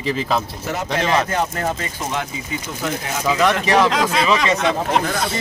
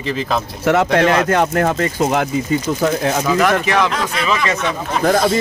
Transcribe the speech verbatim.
के भी काम चले। सर आप पहले आए थे, आपने यहाँ पे एक सौगात दी थी, तो सर सौगात क्या आपको सेवा कैसा सर अभी